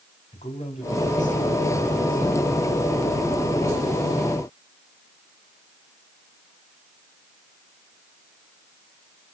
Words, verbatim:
Google